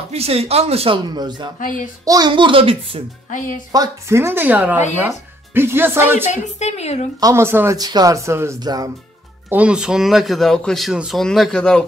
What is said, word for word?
Bir şey anlaşalım mı Özlem? Hayır. Oyun burada bitsin. Hayır. Bak senin de yararına. Hayır. Peki ya sana Hayır ben istemiyorum. Ama sana çıkarsa Özlem. Onun sonuna kadar, o kaşığın sonuna kadar o